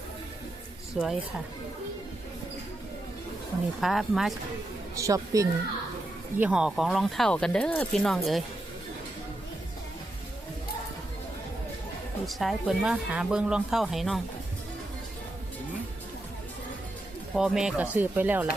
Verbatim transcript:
สวยค่ะวันนี้พามาช้อปปิ้งยี่ห้อของรองเท้ากันเด้อพี่น้องเอ๋ยพี่ชายเปิดมาหาเบิ้งรองเท้าให้น้องพ่อแม่ก็ซื้อไปแล้วล่ะ